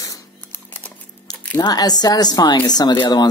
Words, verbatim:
Not as satisfying as some of the other ones.